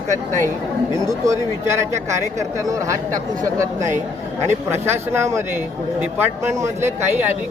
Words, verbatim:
नाही, हिंदुत्ववादी विचाराच्या कार्यकर्त्यांवर हात टाकू शकत नाही आणि प्रशासनामध्ये डिपार्टमेंटमधले काही अधिकारी